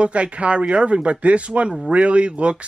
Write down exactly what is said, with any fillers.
look like Kyrie Irving, but this one really looks